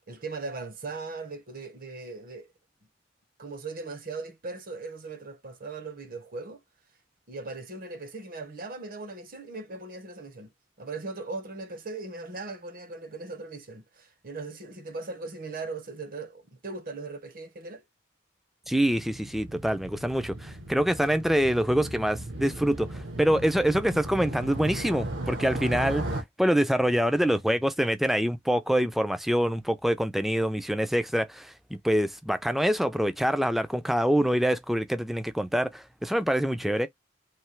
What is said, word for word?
El tema de avanzar, de, de, de, de- como soy demasiado disperso, eso se me traspasaba en los videojuegos. Y aparecía un N P C que me hablaba, me daba una misión y me, me ponía a hacer esa misión. Aparecía otro, otro N P C y me hablaba y me ponía con, con esa otra misión. Yo no sé si, si te pasa algo similar o se- se te, ¿te gustan los R P G en general? Sí, sí, sí, sí, total, me gustan mucho. Creo que están entre los juegos que más disfruto. Pero eso, eso que estás comentando es buenísimo, porque al final, pues los desarrolladores de los juegos te meten ahí un poco de información, un poco de contenido, misiones extra, y pues bacano eso, aprovecharla, hablar con cada uno, ir a descubrir qué te tienen que contar. Eso me parece muy chévere.